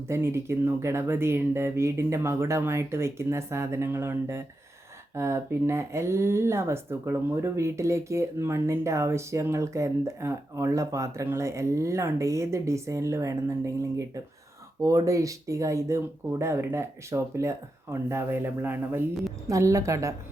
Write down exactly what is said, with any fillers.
ബുദ്ധനിരിക്കുന്നു, ഗണപതിയുണ്ട്, വീടിൻ്റെ മകുടമായിട്ട് വയ്ക്കുന്ന സാധനങ്ങളുണ്ട്. പിന്നെ എല്ലാ വസ്തുക്കളും ഒരു വീട്ടിലേക്ക് മണ്ണിൻ്റെ ആവശ്യങ്ങൾക്ക് എന്ത് ഉള്ള പാത്രങ്ങൾ എല്ലാം ഉണ്ട്. ഏത് ഡിസൈനിൽ വേണമെന്നുണ്ടെങ്കിലും കിട്ടും. ഓട്, ഇഷ്ടിക ഇതും കൂടെ അവരുടെ ഷോപ്പിൽ ഉണ്ട്, അവൈലബിളാണ്. വലിയ നല്ല കട.